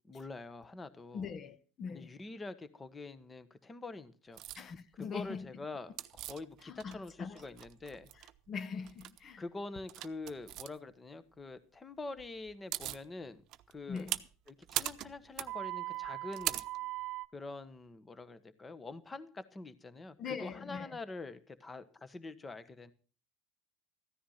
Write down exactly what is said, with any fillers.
몰라요 하나도. 네. 근데 네. 유일하게 거기에 있는 그 탬버린 있죠. 그거를 네. 제가 거의 뭐 아 기타처럼 쓸 수가 있는데 네. 그거는 그 뭐라 그래야 되냐 그 탬버린에 보면은 그 네. 이렇게 찰랑찰랑찰랑거리는 그 작은 그런 뭐라 그래야 될까요? 원판 같은 게 있잖아요. 그거 네 네. 하나하나를 이렇게 다 다스릴 줄 알게 된